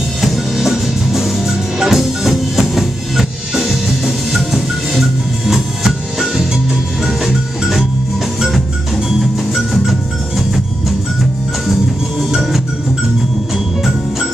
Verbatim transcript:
(no speech)